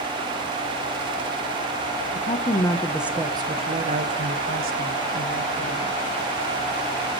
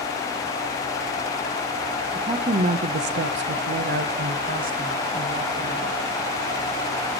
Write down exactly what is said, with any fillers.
The captain mounted the steps which led out from the castle and walked away.